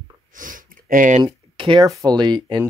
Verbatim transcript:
and carefully in